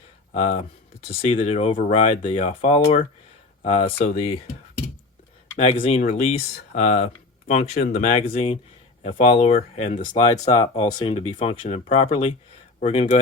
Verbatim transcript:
uh, to see that it override the uh, follower. Uh, so the magazine release uh, function, the magazine, a follower, and the slide stop all seem to be functioning properly. We're going to go